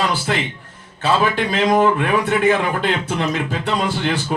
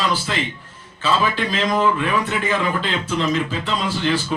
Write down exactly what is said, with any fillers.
వస్తాయి. కాబట్టి మేము రేవంత్ రెడ్డి గారిని ఒకటే చెప్తున్నాం, మీరు పెద్ద మనసు చేసుకోండి.